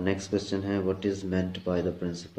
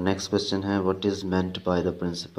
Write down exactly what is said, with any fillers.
Next question है what is meant by the principal.